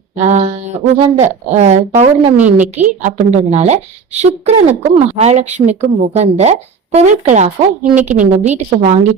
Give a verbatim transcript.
ஆஹ் உகந்த ஆஹ் பௌர்ணமி இன்னைக்கு அப்படின்றதுனால சுக்கிரனுக்கும் மகாலட்சுமிக்கும் உகந்த பொருட்களாக இன்னைக்கு நீங்க வீட்டுக்கு வாங்கி